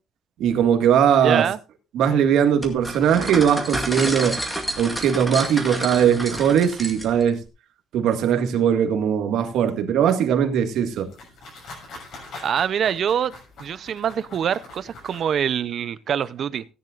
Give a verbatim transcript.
Y como que vas, Ya. vas leveando tu personaje y vas consiguiendo objetos mágicos cada vez mejores y cada vez tu personaje se vuelve como más fuerte. Pero básicamente es eso. Ah, mira, yo, yo soy más de jugar cosas como el Call of Duty.